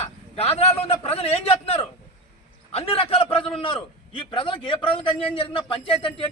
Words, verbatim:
దాదరాలో ఉన్న ప్రజలు ఏం చేస్తున్నారు? అన్ని రకాల ప్రజలు ఉన్నారు. ఈ ప్రజలకు ఏ ప్రజలకు అన్యాయం జరిగినా పంచాయతీ అంటే